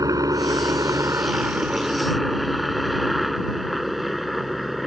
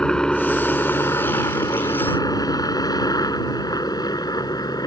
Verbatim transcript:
(no speech)